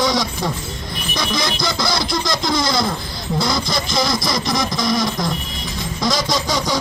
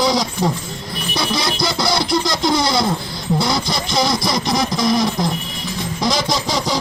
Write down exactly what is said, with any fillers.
लागतं. त्याच्या बाहेरची त्या तुम्ही येणार बाच्या खेळीच्या तुम्ही थांबणार परत एकदा